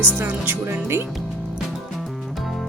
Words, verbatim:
ఇస్తాను చూడండి.